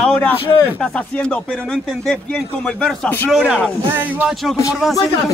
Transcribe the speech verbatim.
Ahora lo estás haciendo, pero no entendés bien cómo el verso aflora. Ey, guacho, ¿cómo vas a